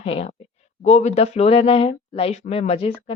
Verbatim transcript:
है यहाँ पे। गो विद द फ्लो रहना है, लाइफ में मजे कर